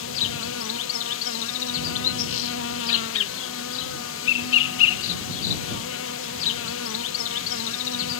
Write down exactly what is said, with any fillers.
(no speech)